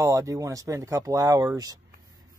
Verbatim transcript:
I do want to spend a couple hours